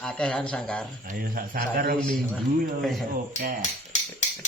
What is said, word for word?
akeh kan sangkar. Ayo sak sangkar rong minggu ya wis oke.